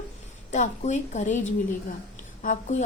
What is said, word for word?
तो आपको एक करेज मिलेगा, आपको